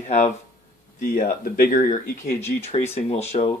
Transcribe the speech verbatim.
We have the, uh, the bigger your E K G tracing will show.